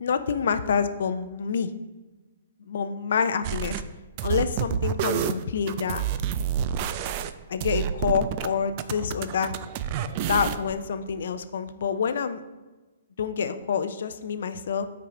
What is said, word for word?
Nothing matters but me, but my happiness. Unless something comes to play that I get a call or this or that, that when something else comes. But when I don't get a call, it's just me myself.